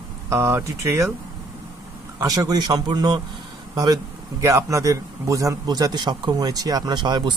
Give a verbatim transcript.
Tutorial. আশা করি সম্পূর্ণভাবে আপনাদের বোঝাতে সক্ষম হয়েছি, আপনারা সবাই বুঝতে